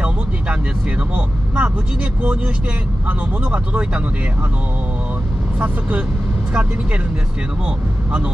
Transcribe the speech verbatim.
思っていたんですけれども、まあ無事ね購入してあの物が届いたので、あのー、早速使ってみてるんですけれども、あの